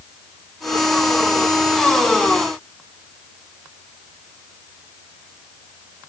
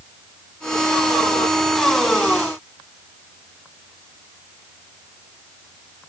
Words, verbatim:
(no speech)